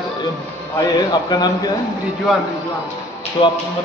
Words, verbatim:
आइए, आपका नाम क्या है? रिजवान। रिजवान। तो आप